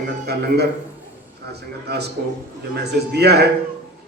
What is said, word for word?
संगत का लंगर संगत दास को जो मैसेज दिया है